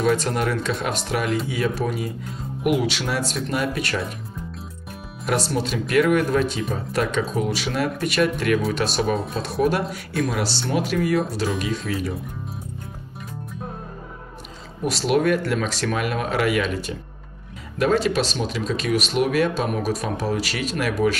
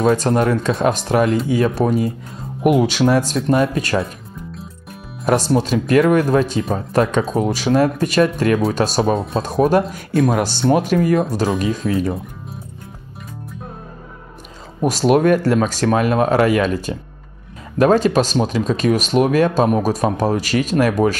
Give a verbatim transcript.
на рынках Австралии и Японии улучшенная цветная печать. Рассмотрим первые два типа, так как улучшенная печать требует особого подхода, и мы рассмотрим ее в других видео. Условия для максимального роялити. Давайте посмотрим, какие условия помогут вам получить наибольшее